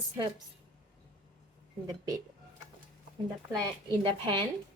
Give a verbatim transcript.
herbs in the bit in the plant in the pan